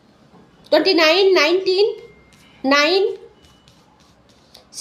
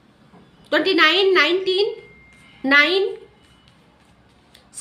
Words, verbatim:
twenty-nine, nineteen, nine,